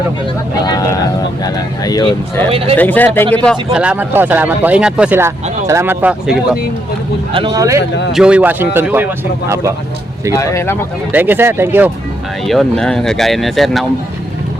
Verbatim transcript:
Uh, ayun, sir. Thank you, sir. Thank you po. Salamat po. Salamat po. Ingat po sila. Salamat po. Sige po. Ano nga ulit? Joey Washington po. Apo. Sige po. Thank you, sir. Thank you. Ayun, uh, kagaya na sir na um